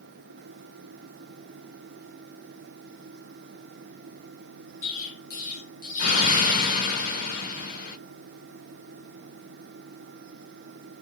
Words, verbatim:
(no speech)